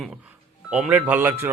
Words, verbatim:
omelette ভালো লাগছিল